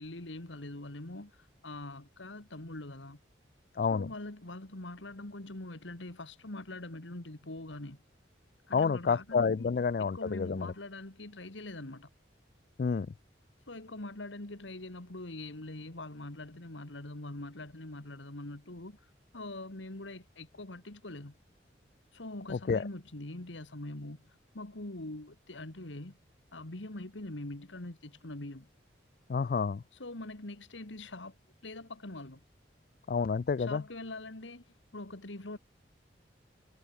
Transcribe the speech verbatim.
పెళ్ళిళ్ళు ఏం కాలేదు. వాళ్ళేమో ఆహ్, అక్క, తమ్ముళ్ళు గదా! సో, అవును. వాళ్ళకి వాళ్ళతో మాట్లాడడం కొంచెము ఎట్లంటే ఫస్ట్‌లో మాట్లాడడం ఎట్లుంటది పోగానే. కానీ అవును. అక్కడ కాస్త రాగానే ఇబ్బందిగానే ఎక్కువ ఉంటది మేము గదా! మనకి. మాట్లాడడానికి ట్రై చేయలేదనమాట. హ్మ్. సో, ఎక్కువ మాట్లాడడానికి ట్రై చేయనప్పుడు ఏంలే వాళ్ళు మాట్లాడితేనే మాట్లాడదాం, వాళ్ళు మాట్లాడితేనే మాట్లాడదాం అన్నట్టు ఆహ్, మేము గూడా ఎక్ ఎక్కువ పట్టించుకోలేదు. సో, ఒక ఓకే. సమయమొచ్చింది. ఏంటి ఆ సమయము? మాకు తె అంటే ఆహ్, బియ్యం అయిపోయినాయి. మేము ఇంటికాడ నుంచి తెచ్చుకున్న బియ్యం. ఆహా! సో, మనకి నెక్స్ట్ ఏంటి షాప్ లేదా పక్కన వాళ్ళు. అవును. అంతే గదా! షాప్‌కి వెళ్ళాలంటే ఇప్పుడు ఒక మూడు ఫ్లోర్